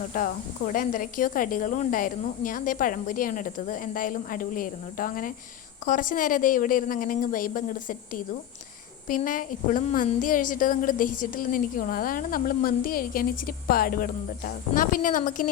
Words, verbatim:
കേട്ടോ. കൂടെ എന്തൊക്കെയോ കടികളും ഉണ്ടായിരുന്നു. ഞാൻ അതേ പഴംപൊരിയാണ് എടുത്തത്. എന്തായാലും അടിപൊളിയായിരുന്നു കേട്ടോ. അങ്ങനെ കുറച്ച് നേരം അതേ ഇവിടെ ഇരുന്ന് അങ്ങനെ അങ്ങ് വൈബ് അങ്ങോട്ട് സെറ്റ് ചെയ്തു. പിന്നെ ഇപ്പോഴും മന്തി കഴിച്ചിട്ട് അത് അങ്ങോട്ട് ദഹിച്ചിട്ടില്ലെന്ന് എനിക്ക് തോന്നുന്നു. അതാണ് നമ്മൾ മന്തി കഴിക്കാൻ ഇച്ചിരി പാടുപെടുന്നത് കേട്ടോ. എന്നാൽ പിന്നെ നമുക്കിനി